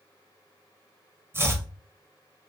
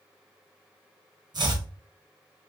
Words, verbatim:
(no speech)